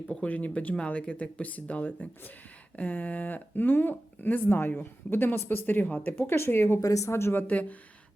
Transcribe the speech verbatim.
похожі, ніби джмелики так посідали. Так. Е, ну, не знаю, будемо спостерігати. Поки що я його пересаджувати